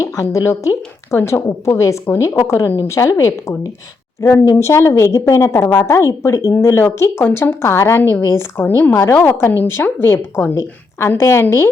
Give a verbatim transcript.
అందులోకి కొంచెం ఉప్పు వేసుకొని ఒక రెండు నిమిషాలు వేపుకోండి. రెండు నిమిషాలు వేగిపోయిన తర్వాత ఇప్పుడు ఇందులోకి కొంచెం కారాన్ని వేసుకొని మరో ఒక నిమిషం వేపుకోండి. అంతే అండి.